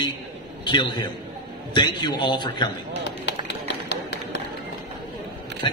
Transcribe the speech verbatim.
kill him. Thank you all for coming.